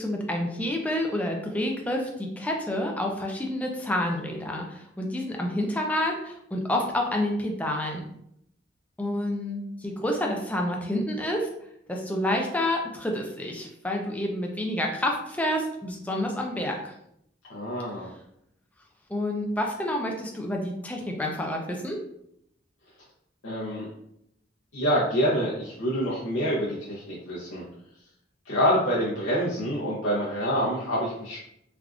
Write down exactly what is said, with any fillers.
du mit einem Hebel oder Drehgriff die Kette auf verschiedene Zahnräder und die sind am Hinterrad und oft auch an den Pedalen. Und je größer das Zahnrad hinten ist, desto leichter tritt es sich, weil du eben mit weniger Kraft fährst, besonders am Berg. Ah. Und was genau möchtest du über die Technik beim Fahrrad wissen? Ähm, ja, gerne. Ich würde noch mehr über die Technik wissen. Gerade bei den Bremsen und beim Rahmen habe ich mich